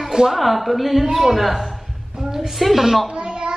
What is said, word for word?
Qua per le lenzuola sembrano